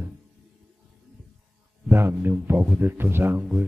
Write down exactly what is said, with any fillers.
dammi un poco del tuo sangue.